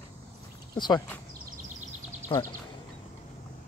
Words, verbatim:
This way. All right.